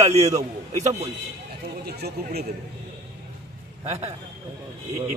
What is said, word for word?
চালিয়ে দেবো এইসব বলছি, এখন বলছে চোখ উপড়ে দেবো। হ্যাঁ